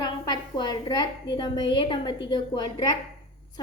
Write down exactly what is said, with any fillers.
kurang empat kuadrat ditambah Y tambah tiga kuadrat